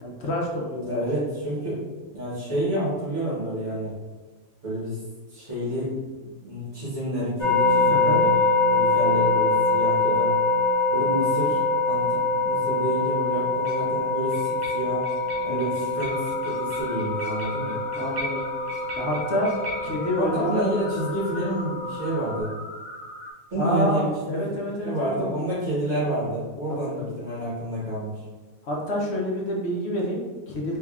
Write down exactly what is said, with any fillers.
Yani tıraş köpüğü. Evet, çünkü yani şeyi hatırlıyorum böyle yani. Böyle biz şeyli çizimleri, kedi çizerler ya. Heykelleri böyle siyah ya da böyle Mısır, antik Mısır deyince böyle aklıma zaten hep böyle sipsiyah. Hani böyle Strauss kedisi geliyor, anladın mı? Anladım. Ya hatta kedi Bak böyle aklımda yine çizgi film şey vardı. Umya diye aa, bir çizgi evet evet film evet evet. vardı. Onda kediler vardı. Oradan Hatırladım. muhtemelen aklımda kalmış. Hatta şöyle bir de bilgi vereyim. Kedi